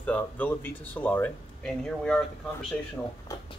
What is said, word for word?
Uh, Villa Vita Solare, and here we are at the conversational